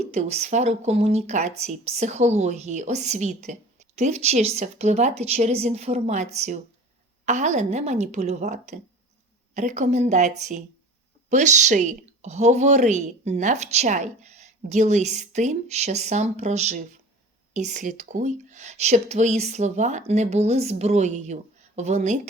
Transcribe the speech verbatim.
у сферу комунікацій, психології, освіти. Ти вчишся впливати через інформацію, але не маніпулювати. Рекомендації. Пиши, говори, навчай, ділись тим, що сам прожив. І слідкуй, щоб твої слова не були зброєю, вони